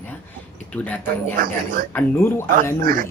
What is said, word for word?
Ya, itu datangnya dari An-Nuru ala Nuri.